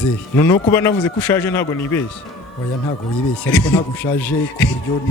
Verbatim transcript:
none kuba navuze ko ushaje ntago nibeshye oya ntago wibeshye ariko ntago ushaje ku buryo